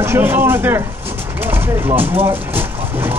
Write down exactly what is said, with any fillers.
Chill on it there. Lock. Lock.